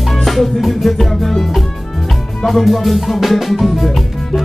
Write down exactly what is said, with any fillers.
Sauf si vous êtes éternel, pas comme vous avez le sang, vous êtes tout ouvert.